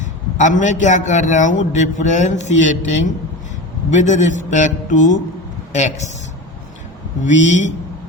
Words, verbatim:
अब मैं क्या कर रहा हूँ, differentiating with respect to x, we